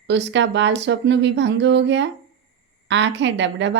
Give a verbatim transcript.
उसका बाल स्वप्न भी भंग हो गया। आंखें डबडबा